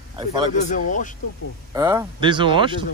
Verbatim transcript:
Aí fala que... Denzel Washington, pô. Hã? Denzel Washington?